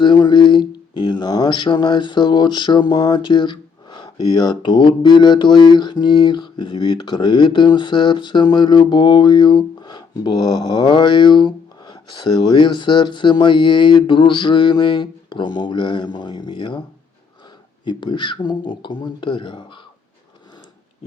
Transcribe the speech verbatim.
землі і наша найсолодша матір. Я тут біля твоїх ніг, з відкритим серцем і любов'ю, благаю, всели в серце моєї дружини, промовляємо ім'я і пишемо у коментарях.